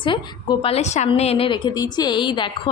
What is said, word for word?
গোপালের সামনে এনে রেখে দিয়েছি। এই দেখো